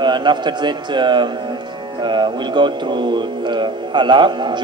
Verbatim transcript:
And after that, um, uh, we'll go through uh, Alap.